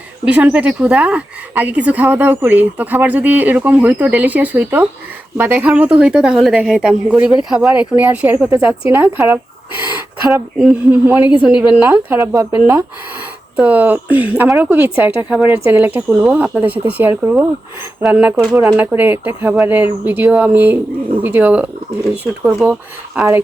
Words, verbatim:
ভীষণ পেটে ক্ষুধা, আগে কিছু খাওয়া দাওয়া করি। তো খাবার যদি এরকম হইতো, ডেলিশিয়াস হইতো বা দেখার মতো হইতো তাহলে দেখাইতাম। গরিবের খাবার এখনই আর শেয়ার করতে চাচ্ছি না, খারাপ খারাপ মনে কিছু নেবেন না, খারাপ ভাববেন না। তো আমারও খুব ইচ্ছা একটা খাবারের চ্যানেল একটা খুলবো, আপনাদের সাথে শেয়ার করব, রান্না করব, রান্না করে একটা খাবারের ভিডিও আমি ভিডিও শ্যুট করব আর